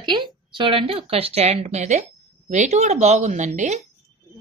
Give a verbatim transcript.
చూడండి ఒక్క స్టాండ్ మీదే వెయిట్ కూడా బాగుందండి.